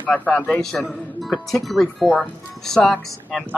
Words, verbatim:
my foundation, particularly for socks and